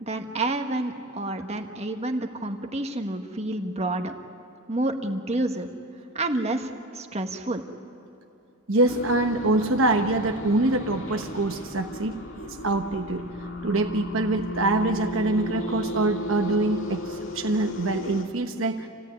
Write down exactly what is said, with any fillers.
then even or then even the competition would feel broader, more inclusive, and less stressful. Yes, and also the idea that only the toppers scores succeed is outdated. Today, people with average academic records are, are doing exceptional well in fields like